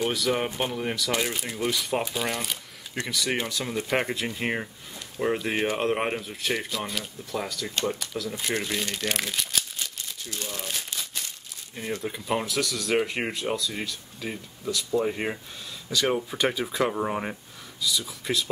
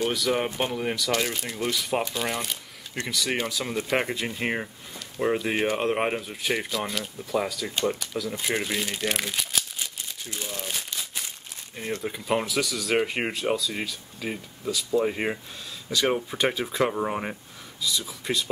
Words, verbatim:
It was uh, bundled inside, everything loose, flopped around. You can see on some of the packaging here where the uh, other items have chafed on the, the plastic, but doesn't appear to be any damage to uh, any of the components. This is their huge L C D display here. It's got a protective cover on it, just a piece of